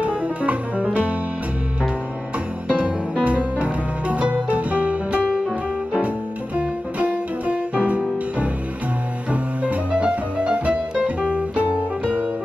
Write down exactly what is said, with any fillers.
(no speech)